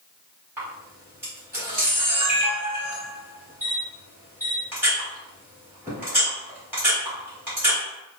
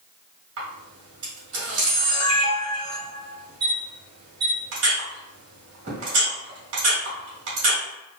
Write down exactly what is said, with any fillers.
(no speech)